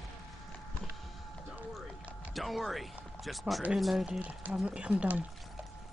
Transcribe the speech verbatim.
Don't worry. Don't worry. Just right, reloaded. I'm, I'm done.